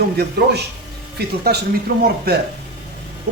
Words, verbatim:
ديال الدروج فيه ثلاثطاش متر مربع.